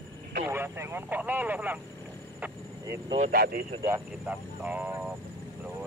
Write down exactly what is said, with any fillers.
Dua sengon kok lolos lang. Itu tadi sudah kita stop.